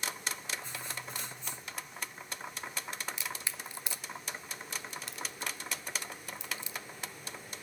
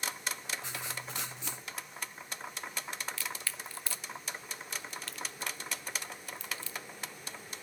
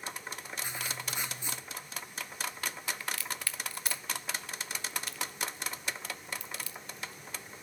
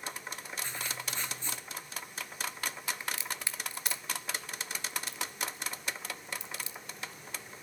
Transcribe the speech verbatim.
(no speech)